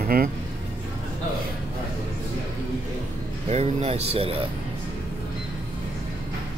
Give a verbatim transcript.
Mm-hmm. Very nice setup.